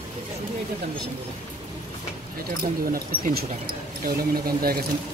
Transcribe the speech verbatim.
এটার দাম বেশি, এটার দাম দেবেন আপনি তিনশো টাকা। এটা হলো মনে করেন দেখা গেছেন